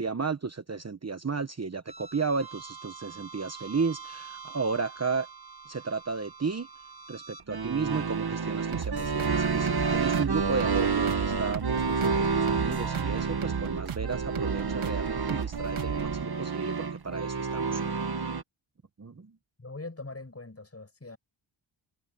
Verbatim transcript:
mal, tú te sentías mal, si ella te copiaba, entonces tú te sentías feliz. Ahora acá se trata de ti, respecto a ti mismo y cómo gestionas tus emociones. Y si tienes un grupo de apoyo que está pues, tus amigos y eso, pues por más veras, aprovecha realmente y distráete lo máximo posible, porque para eso estamos. Lo voy a tomar en cuenta, Sebastián.